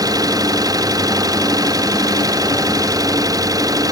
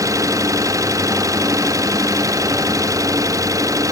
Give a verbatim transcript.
(no speech)